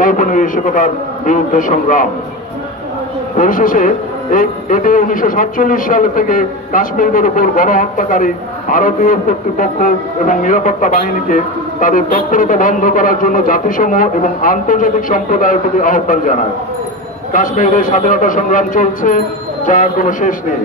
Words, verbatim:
ঔপনিবেশিকতার বিরুদ্ধে সংগ্রাম। পরিশেষে এটি উনিশশো সাতচল্লিশ সাল থেকে কাশ্মীরদের উপর গণহত্যাকারী ভারতীয় কর্তৃপক্ষ এবং নিরাপত্তা বাহিনীকে তাদের তৎপরতা বন্ধ করার জন্য জাতিসংঘ এবং আন্তর্জাতিক সম্প্রদায়ের প্রতি আহ্বান জানায়। কাশ্মীরের স্বাধীনতা সংগ্রাম চলছে, যার কোনো শেষ নেই।